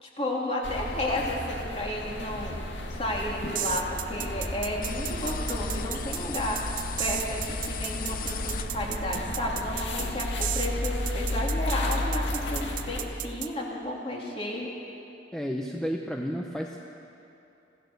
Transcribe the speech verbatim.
Tipo, até o resto, assim, pra ele não sair de lá, porque é muito gostoso, não tem lugar perto que tem uma coisa de qualidade, sabe? Normalmente é o preço exagerado, uma coisa bem fina, com pouco recheio. É, isso daí pra mim não faz